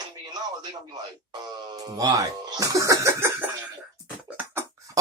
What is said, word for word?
million dollars, they're gonna be like, uh, why?